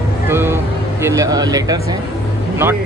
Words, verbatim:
तो ये लेटर्स हैं, नॉट